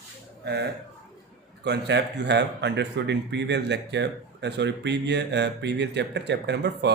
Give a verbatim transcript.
uh, concept you have understood in previous lecture, uh, sorry, previous uh, previous chapter, chapter number four.